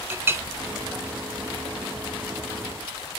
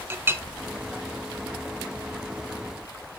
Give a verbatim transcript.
(no speech)